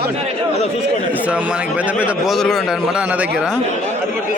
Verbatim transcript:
So మనకి పెద్ద పెద్ద పోతులు కూడా ఉంటాయి అనమాట అన్న దగ్గర.